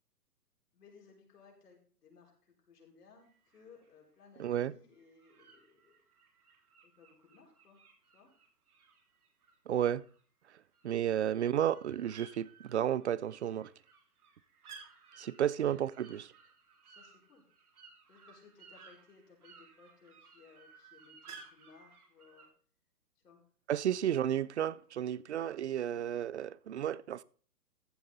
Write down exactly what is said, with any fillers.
mets des habits corrects avec des marques que que j'aime bien que, heu, plein Ouais. d'habits et et pas beaucoup de marques, quoi, tu vois? Ouais, mais heu, mais moi, heu, je fais vraiment pas attention aux marques. C'est pas ce qui m'importe le plus. Ça, c'est cool. Peut-être parce que tu es tu as pas été tu as pas eu des potes, heu, qui, heu, qui mettaient beaucoup de marques ou, heu, tu vois? Ah si, si, j'en ai eu plein, j'en ai eu plein et heu, moi, en f